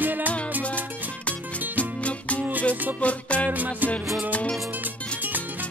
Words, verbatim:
helaba, no pude soportar más el dolor.